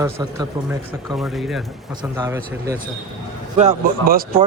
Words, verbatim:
સત્તર pro max cover લઈ રહ્યા છે, પસંદ આવે છે લે છે. બસ